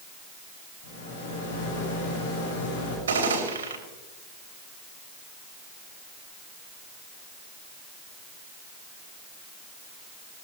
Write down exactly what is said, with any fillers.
(no speech)